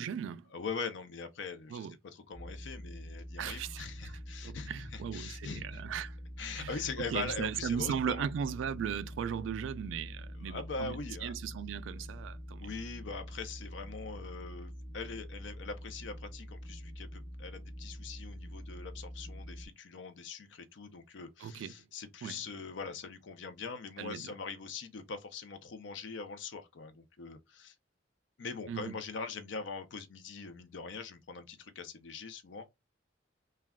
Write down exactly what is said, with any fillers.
Jeune? Ouais, ouais, non, mais après, je sais Waouh! pas trop comment elle fait, mais elle y Ah arrive. putain! Waouh, c'est, heu Ah oui, c'est OK, elle va en ça plus, ça c'est me drôle semble inconcevable, heu, trois jours de jeûne, mais heu, mais Ah bon, tant bah, mieux. oui, Si elle se sent bien comme ça, tant mieux. oui, bah, après c'est vraiment, heu, elle est elle aime elle apprécie la pratique en plus vu qu'elle peut elle a des petits soucis au niveau de l'absorption des féculents, des sucres et tout donc heu, OK, c'est ouais, plus, heu, voilà, ça lui convient bien mais ça moi ça l'aide. m'arrive aussi de pas forcément trop manger avant le soir quoi donc heu, mais bon, quand Mmh même en mh. général j'aime bien avoir ma pause midi, heu, mine de rien, je vais me prendre un petit truc assez léger souvent